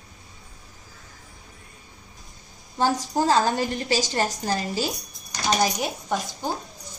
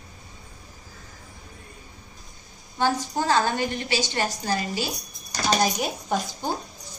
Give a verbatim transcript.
One spoon అల్లం వెల్లుల్లి paste వేస్తున్నానండి. అలాగే పసుపు,